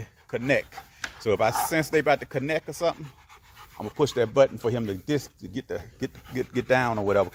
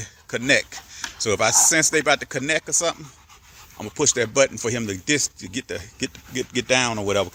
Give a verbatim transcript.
connect. So if I sense they about to connect or something, I'm gonna push that button for him to dis to get the get get get down or whatever.